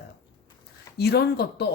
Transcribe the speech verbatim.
이런 것도